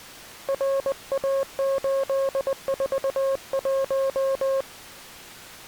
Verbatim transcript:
(no speech)